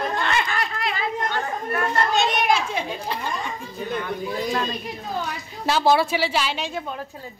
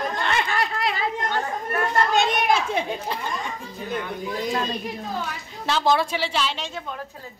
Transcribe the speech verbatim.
না বড় ছেলে যায় নাই যে বড় ছেলের